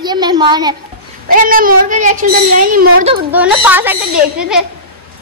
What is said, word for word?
ये मेहमान है। हमने मोर का रिएक्शन तो लिया ही नहीं, मोर तो दोनों पास आके देखते थे।